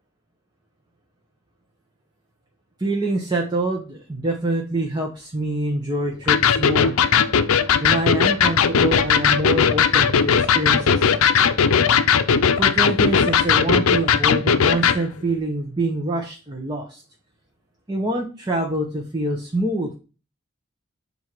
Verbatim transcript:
Feeling settled definitely helps me enjoy trips more. When I am comfortable, I am more open to experiences. For twenty twenty-six, I want to avoid the constant feeling of being rushed or lost. I want travel to feel smooth,